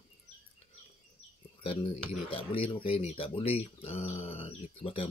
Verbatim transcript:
Kan ini tak boleh, maka ini tak boleh. Uh, kita makan